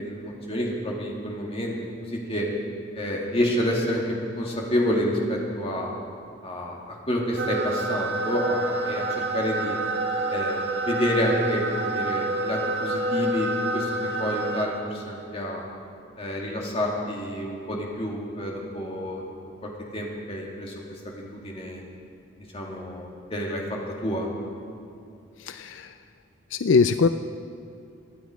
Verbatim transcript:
emozioni che provi in quel momento, così che, ehm, riesci ad essere anche più consapevole rispetto a a a quello che stai passando e a cercare di, ehm, vedere anche, come dire, i lati positivi. Questo ti può aiutare forse anche a, ehm, rilassarti un po' di più, ehm, dopo dopo qualche tempo che hai preso questa abitudine, diciamo che l'hai fatta tua. Sì, sicur